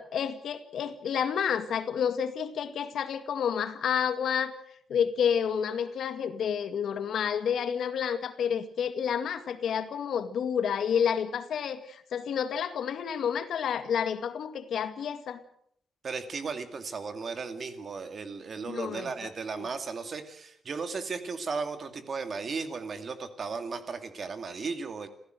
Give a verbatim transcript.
Es que es la masa, co- no sé si es que hay que echarle como más agua de que una mezcla gen- de normal de harina blanca, pero es que la masa queda como dura y la arepa se, o sea, si no te la comes en el momento, la, la arepa como que queda tiesa. Pero es que igualito el sabor no era el mismo, el, el olor No de la, es de la así. masa, no sé. Yo no sé si es que usaban otro tipo de maíz o el maíz lo tostaban más para que quedara amarillo.